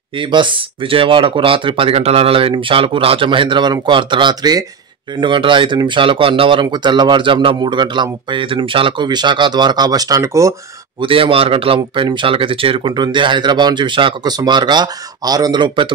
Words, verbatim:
ఈ బస్ విజయవాడకు రాత్రి పది గంటల నలభై నిమిషాలకు, రాజమహేంద్రవరంకు అర్ధరాత్రి రెండు గంటల ఐదు నిమిషాలకు, అన్నవరంకు తెల్లవారుజామున మూడు గంటల ముప్పై ఐదు నిమిషాలకు, విశాఖ ద్వారకా బస్టాండ్కు ఉదయం ఆరు గంటల ముప్పై నిమిషాలకు అయితే చేరుకుంటుంది. హైదరాబాద్ నుంచి విశాఖకు సుమారుగా ఆరు వందల ముప్పై